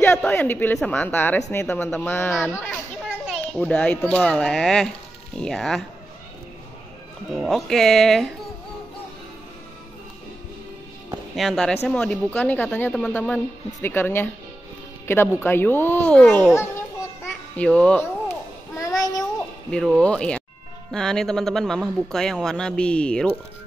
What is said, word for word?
Jatuh yang dipilih sama Antares nih teman-teman. Udah itu boleh. Iya. Tuh, oke. Nih Antaresnya mau dibuka nih katanya teman-teman, stikernya. Kita buka yuk. Yuk. Mama yuk. Biru, iya. Nah, nih teman-teman, Mama buka yang warna biru.